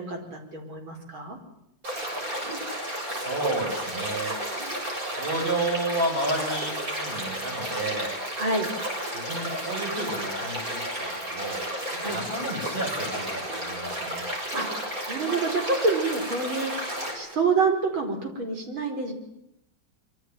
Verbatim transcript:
良かったって思いますか？そうですね。同僚は周りにいるので、はい。自分がこういうふうに感じてきたのを、仲間にしなきゃいけないと思いますね。あ、なるほど。じゃあ特にそういう相談とかも特にしないで